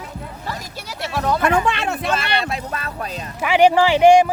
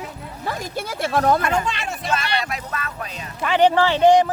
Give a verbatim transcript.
เมื่อกี้กินยังเจ็บขนมขนมบ้าเราเสียไปบุบ้าข่อยอ่ะชาเด็กน้อยเด้